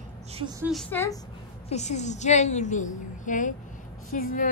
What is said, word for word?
She says this is jelly bean, okay? She's